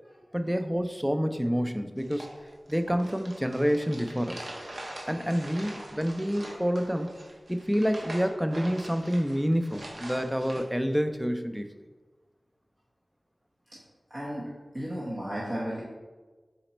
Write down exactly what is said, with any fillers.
but they hold so much emotions because they come from generation before us. And and we, when we follow them, it feel like we are continuing something meaningful that our elder cherished deeply. And you know, my family.